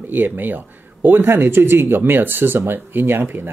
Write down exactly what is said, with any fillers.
也没有。我问他你最近有没有吃什么营养品啊？